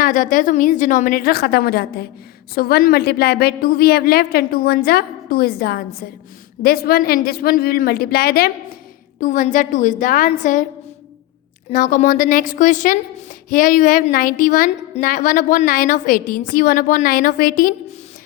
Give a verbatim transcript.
आ जाता है तो मीन्स डिनोमिनेटर ख़त्म हो जाता है. So one multiply by two we have left and to one ज़ा two is the answer. This one and this one we will multiply them. To one ज़ा two is the answer. Now come on the next question. Here you have ninety-one, one upon nine of eighteen. See one upon nine of eighteen.